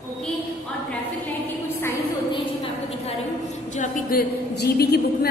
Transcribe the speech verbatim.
Okay. और traffic light की कुछ साइंस होती है जो मैं आपको दिखा रही हूँ, जो आपकी जीबी की बुक में